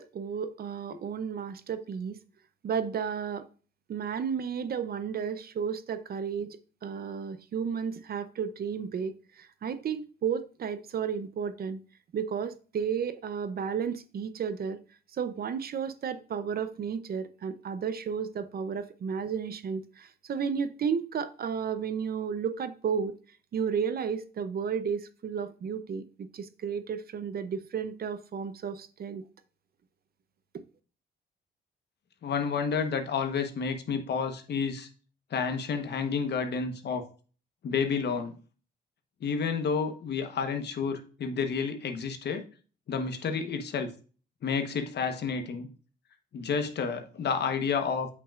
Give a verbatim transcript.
o- uh, own masterpiece, but the man-made wonder shows the courage uh, humans have to dream big. I think both types are important because they uh, balance each other. So one shows that power of nature, and other shows the power of imagination. So when you think, uh, when you look at both, you realize the world is full of beauty, which is created from the different uh, forms of strength. One wonder that always makes me pause is the ancient hanging gardens of Babylon. Even though we aren't sure if they really existed, the mystery itself makes it fascinating. Just uh, the idea of